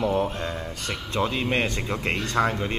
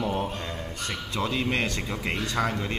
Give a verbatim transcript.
我誒食咗啲咩？食咗幾餐嗰啲